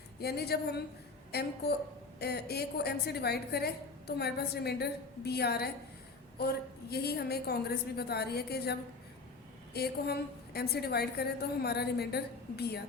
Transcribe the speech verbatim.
यानी जब हम m को a को m से डिवाइड करें तो हमारे पास रिमाइंडर b आ रहा है, और यही हमें कांग्रेस भी बता रही है कि जब a को हम m से डिवाइड करें तो हमारा रिमाइंडर b आता है।